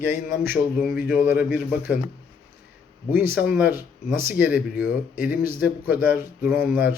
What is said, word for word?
Yayınlamış olduğum videolara bir bakın. Bu insanlar nasıl gelebiliyor? Elimizde bu kadar dronlar,